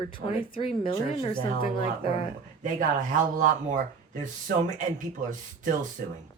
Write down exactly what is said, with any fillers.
For twenty-three million or something like that. More. They got a hell of a lot more. There's so many, and people are still suing.